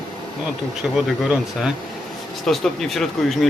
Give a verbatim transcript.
No tu przewody gorące. sto stopni w środku już mieli.